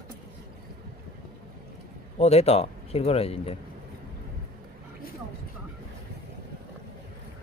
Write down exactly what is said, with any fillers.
어, 됐다. 실 걸어야지, 이제.